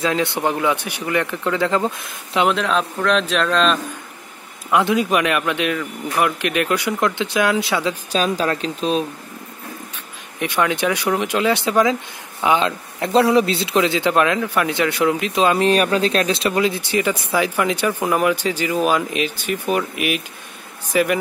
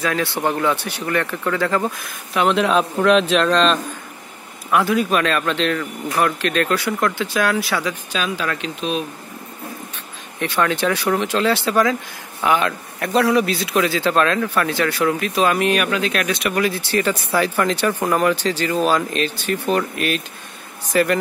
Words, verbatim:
ডিজাইনের সোফাগুলো আছে সেগুলো এক এক করে দেখাবো। তো আমাদের আপুরা যারা আধুনিক মানে আপনাদের ঘরকে ডেকোরেশন করতে চান, সাজাতে চান, তারা কিন্তু এই ফার্নিচারের শোরুমে চলে আসতে পারেন আর একবার হলো ভিজিট করে যেতে পারেন ফার্নিচারের শোরুমটি। তো আমি আপনাদেরকে অ্যাড্রেসটা বলে দিচ্ছি, এটা সাইদ ফার্নিচার, ফোন নাম্বার হচ্ছে zero one eight three four eight seven